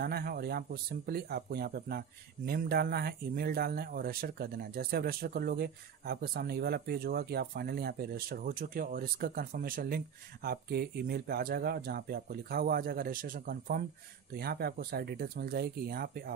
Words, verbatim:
आना है और यहाँ पर सिंपली आपको यहाँ पे अपना नेम डालना है, ईमेल डालना है और रजिस्टर कर देना है। जैसे आप रजिस्टर कर लोगे आपके सामने ये वाला पेज होगा कि आप फाइनली यहाँ पे रजिस्टर हो चुके हो और इसका कंफर्मेशन लिंक आपके ईमेल पे आ जाएगा, जहाँ पे आपको लिखा हुआ आ जाएगा रजिस्ट्रेशन कंफर्म्ड। तो यहाँ पे आपको सारी डिटेल्स मिल जाएगी कि यहाँ पे आप